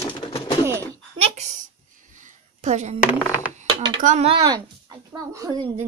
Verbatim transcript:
Okay, next person. Oh, come on. I can't hold him.